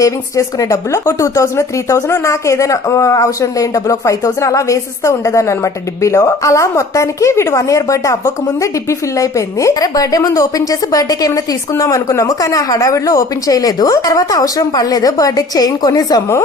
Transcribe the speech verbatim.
Savings చేసుకునే డబ్బులు ఒక టూ థౌసండ్ త్రీ థౌసండ్ నాకు ఏదైనా అవసరం లేని డబ్బులు ఒక ఫైవ్ థౌసండ్ అలా వేసిస్తూ ఉండేదాన్ని అనమాట డిబ్బీలో. అలా మొత్తానికి వీడు వన్ ఇయర్ బర్త్డే అవ్వక ముందే డిబ్బీ ఫిల్ అయిపోయింది. సరే బర్త్డే ముందు ఓపెన్ చేసి బర్త్డేకి ఏమైనా తీసుకుందాం అనుకున్నాము, కానీ ఆ హడావిడిలో ఓపెన్ చేయలేదు. తర్వాత అవసరం పడలేదు, బర్త్డే చైన్ కొనేసాము.